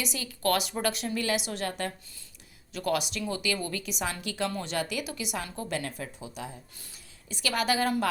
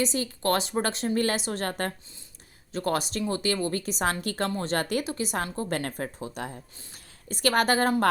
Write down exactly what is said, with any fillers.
से cost production भी less हो जाता है, जो कॉस्टिंग होती है वो भी किसान की कम हो जाती है, तो किसान को बेनिफिट होता है। इसके बाद अगर हम